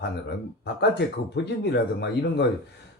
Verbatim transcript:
하늘은 바깥에 그 부침이라든가 이런 거